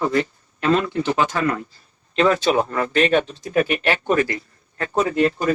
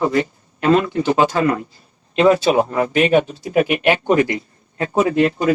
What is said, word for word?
হবে এমন কিন্তু কথা নয়। এবার চলো আমরা বেগ আর দ্রুতিটাকে এক করে দিই, এক করে দিই এক করে